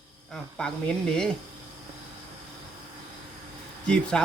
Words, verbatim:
อ้าวปากเหม็นดิจีบสาว